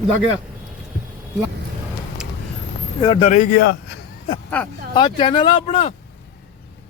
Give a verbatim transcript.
ਲੱਗ ਗਿਆ ਇਹਦਾ ਡਰ ਹੀ ਗਿਆ ਆ ਚੈਨਲ ਆ ਆਪਣਾ